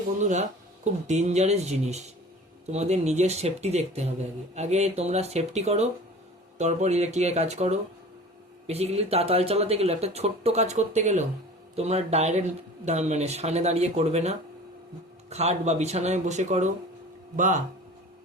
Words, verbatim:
বন্ধুরা খুব ডেঞ্জারাস জিনিস, তোমাদের নিজের সেফটি দেখতে হবে। আগে আগে তোমরা সেফটি করো, তারপর ইলেকট্রিকের কাজ করো। বেসিক্যালি তাতাল চালাতে গেলেও, একটা ছোট্ট কাজ করতে গেলেও তোমরা ডাইরেক্ট মানে সামনে দাঁড়িয়ে করবে না, খাট বা বিছানায় বসে করো, বা